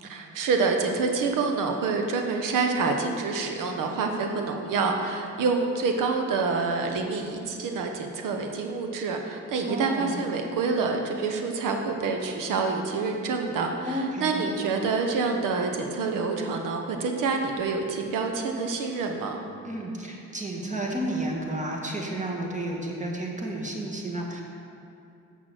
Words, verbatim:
是的，检测机构呢会专门筛查禁止使用的化肥和农药，用最高的灵敏仪器呢检测违禁物质。那一旦发现违规了，这批蔬菜会被取消有机认证的。那你觉得这样的检测流程呢，会增加你对有机标签的信任吗？嗯，检测这么严格啊，确实让我对有机标签更有信心了。